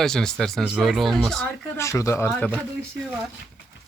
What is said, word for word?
Açın isterseniz, böyle olmaz. Arkada, Şurada arkada. Arkada ışığı var.